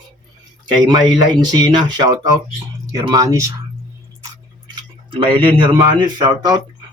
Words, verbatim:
Kay Mayla Encina, shout out. Hermanis. Maylin Hermanis, shout out.